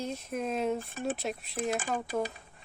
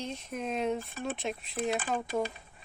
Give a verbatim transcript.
Ich wnuczek przyjechał tu